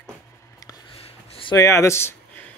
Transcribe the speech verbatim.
So yeah, this